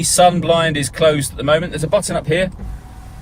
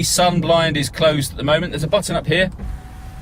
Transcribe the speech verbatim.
Sun blind is closed at the moment. There's a button up here